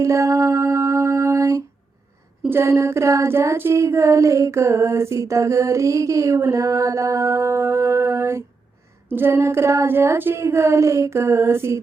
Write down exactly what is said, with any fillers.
जनक राजाची गलेक सीता घरी घेऊन आलाय. जनक राजाची गलेक सीता